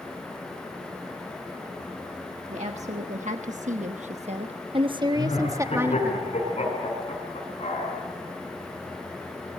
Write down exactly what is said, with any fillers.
I absolutely had to see you, she said, in the serious and set line of her.